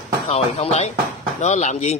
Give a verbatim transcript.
hồi không lấy, nó làm gì